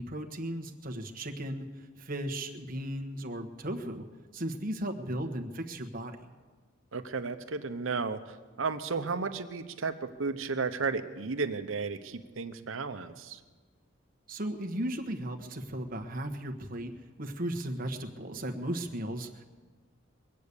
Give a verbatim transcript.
proteins such as chicken, fish, beans, or tofu, since these help build and fix your body. Okay, that's good to know. Um, so how much of each type of food should I try to eat in a day to keep things balanced? So it usually helps to fill about half your plate with fruits and vegetables at most meals